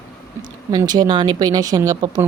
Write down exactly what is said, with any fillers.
మంచిగా నానిపోయిన శనగపప్పు